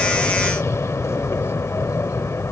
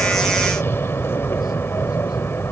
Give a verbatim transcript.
(no speech)